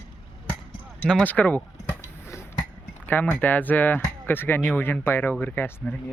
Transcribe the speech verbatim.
नमस्कार भाऊ, काय म्हणताय आज कसं काय नियोजन पायरा वगैरे काय असणार आहे?